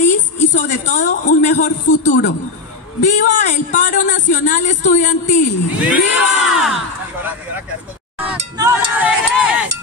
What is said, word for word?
y sobre todo un mejor futuro. ¡Viva el paro nacional estudiantil! ¡Viva! ¡No la dejes!